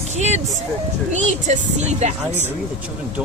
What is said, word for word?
Kids need to see that. I agree. The children don't.